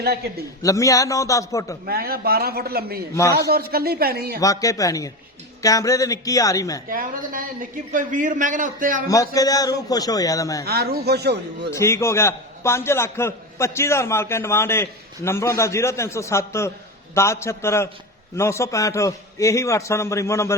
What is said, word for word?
ਕਿੱਡੀ ਲੰਮੀ ਆ ਨੌ ਦਸ ਫੁੱਟ ਮੈਂ ਕਹਿੰਦਾ ਬਾਰਾਂ ਫੁੱਟ ਲੰਮੀ ਹੈ ਸ਼ਾਹ ਜ਼ੋਰ ਚ ਕੱਲੀ ਪੈਣੀ ਹੈ ਵਾਕਈ ਪੈਣੀ ਹੈ ਕੈਮਰੇ ਤੇ ਨਿੱਕੀ ਆ ਰਹੀ ਮੈਂ ਕੈਮਰੇ ਤੇ ਮੈਂ ਨਿੱਕੀ ਕੋਈ ਵੀਰ ਮੈਂ ਕਹਿੰਦਾ ਉੱਤੇ ਆਵੇ ਮੌਕੇ ਤੇ ਰੂਹ ਖੁਸ਼ ਹੋ ਗਿਆ ਮੈਂ ਹਾਂ ਰੂਹ ਖੁਸ਼ ਹੋ ਜੂ ਠੀਕ ਹੋ ਗਿਆ ਪੰਜ ਲੱਖ ਪੱਚੀ ਹਜ਼ਾਰ ਮਾਲਕਾਂ ਡਿਮਾਂਡ ਹੈ ਨੰਬਰ ਹੁੰਦਾ ਜ਼ੀਰੋ ਤਿੰਨ ਸੌ ਸੱਤ ਦਸ ਛਿਹੱਤਰ ਨੌ ਸੌ ਪੈਂਹਠ ਇਹੀ WhatsApp ਨੰਬਰ ਇਮੋ ਨੰਬਰ